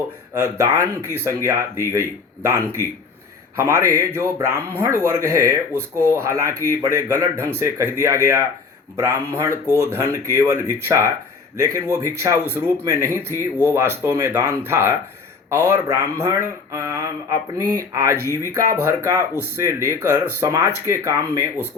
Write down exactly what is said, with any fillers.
दान की संज्ञा दी गई, दान की। हमारे जो ब्राह्मण वर्ग है उसको हालांकि बड़े गलत ढंग से कह दिया गया, ब्राह्मण को धन केवल भिक्षा, लेकिन वो भिक्षा उस रूप में नहीं थी, वो वास्तव में दान था। और ब्राह्मण अपनी आजीविका भर का उससे लेकर समाज के काम में उसको